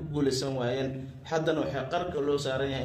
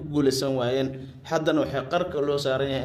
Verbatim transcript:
guulaysan waayeen haddana waxay qarka loo saaran yahay